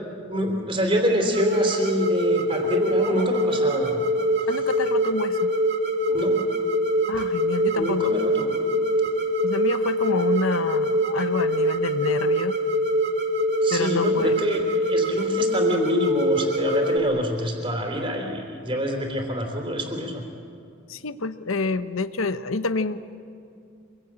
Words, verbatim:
O sea, yo de lesión así de partirme algo nunca me ha pasado. ¿Ah, nunca te has roto un hueso? No. Ah, genial, yo tampoco. Nunca me he roto. O sea, mío fue como una... algo al nivel del nervio. Pero sí, no fue... que esguinces también mínimo, o sea, te habrá tenido dos o tres toda la vida y llevo desde pequeño jugando al fútbol, es curioso. Sí, pues, eh, de hecho, yo también